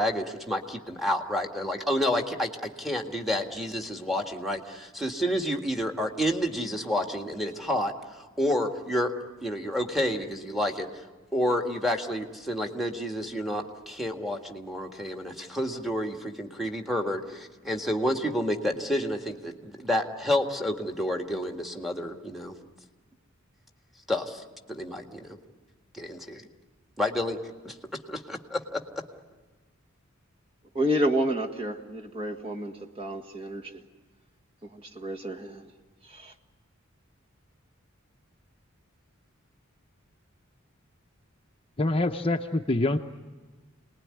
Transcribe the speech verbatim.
baggage, which might keep them out, right? They're like, oh no, I can't, I, I can't do that. Jesus is watching, right? So as soon as you either are into Jesus watching and then it's hot, or you're, you know, you're okay because you like it, or you've actually said like, no, Jesus, you're not, can't watch anymore. Okay, I'm gonna have to close the door, you freaking creepy pervert. And so once people make that decision, I think that that helps open the door to go into some other, you know, stuff that they might, you know, get into. Right, Billy? We need a woman up here. We need a brave woman to balance the energy. Who wants to raise their hand? Can I have sex with the young?